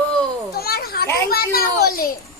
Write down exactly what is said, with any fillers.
তোমার হাতে ব্যথা হলে